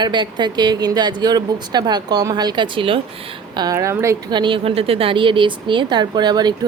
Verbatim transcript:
আর bag থাকে, কিন্তু আজকে ওর বুকসটা কম হালকা ছিল। আর আমরা একটুখানি ওখানটাতে দাঁড়িয়ে রেস্ট নিয়ে তারপরে আবার একটু